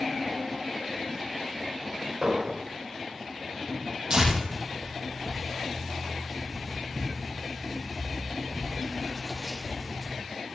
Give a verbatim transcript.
(no speech)